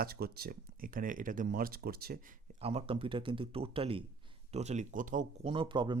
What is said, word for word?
কাজ করছে, এখানে এটাকে মার্জ করছে। আমার কম্পিউটার কিন্তু টোটালি টোটালি কোথাও কোনো প্রবলেম